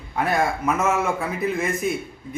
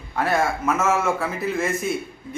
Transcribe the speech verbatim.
అనే మండలాల్లో కమిటీలు వేసి